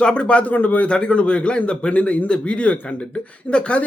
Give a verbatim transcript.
So அப்படி பார்த்து கொண்டு போய் தட்டி கொண்டு போய்க்கலாம். இந்த பெண்ணின் இந்த வீடியோவை கண்டுட்டு இந்த கதை